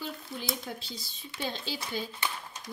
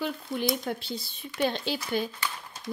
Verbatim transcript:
Col coulé, papier super épais.